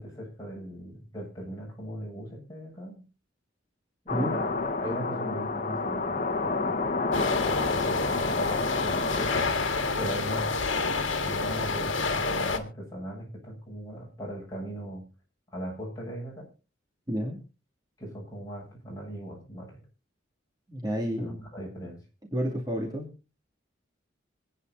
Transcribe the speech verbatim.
cerca del, del terminal como de buses que hay acá. Y hay una estación de artesanales que están como para, para el camino a la costa que hay acá. ¿Ya? Que son como más artesanales y igual más ricas. ¿Y ahí? La diferencia. ¿Y cuál es tu favorito?